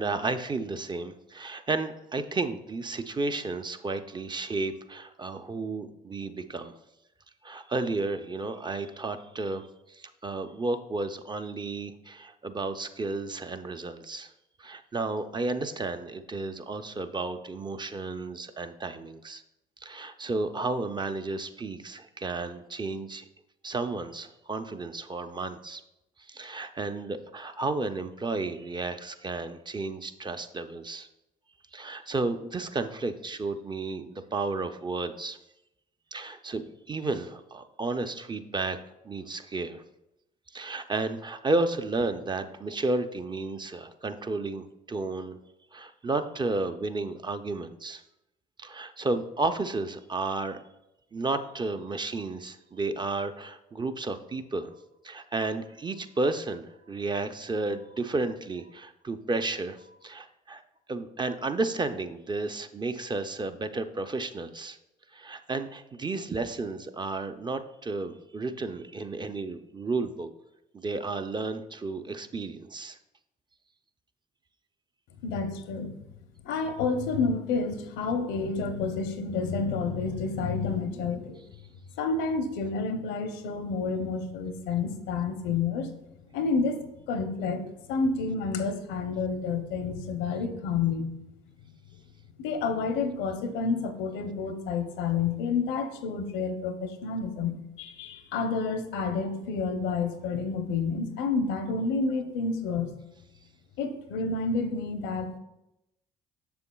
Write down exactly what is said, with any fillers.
Uh, I feel the same. And I think these situations quietly shape uh, who we become. Earlier, you know, I thought uh, uh, work was only about skills and results. Now I understand it is also about emotions and timings. So, how a manager speaks can change someone's confidence for months, and how an employee reacts can change trust levels. So, this conflict showed me the power of words. So, even uh, honest feedback needs care. And I also learned that maturity means uh, controlling tone, not uh, winning arguments. So, offices are not uh, machines, they are groups of people, and each person reacts uh, differently to pressure. Um, And understanding this makes us uh, better professionals. And these lessons are not uh, written in any rule book, they are learned through experience. That's true. I also noticed how age or position doesn't always decide the maturity. Sometimes junior employees show more emotional sense than seniors, and in this conflict, some team members handled the things very calmly. They avoided gossip and supported both sides silently, and that showed real professionalism. Others added fuel by spreading opinions, and that only made things worse. It reminded me that